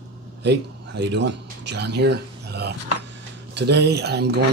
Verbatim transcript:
Hey, how you doing? John here. Uh, today I'm going